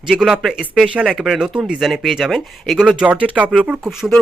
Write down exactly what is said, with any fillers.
যেগুলো আপনার স্পেশাল একেবারে নতুন ডিজাইনে পেয়ে যাবেন। এগুলো জর্জেট কাপড়ের উপর খুব সুন্দর